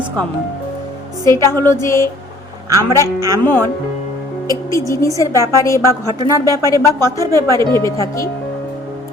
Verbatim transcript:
common, সেটা হলো যে আমরা এমন একটি জিনিসের ব্যাপারে বা ঘটনার ব্যাপারে বা কথার ব্যাপারে ভেবে থাকি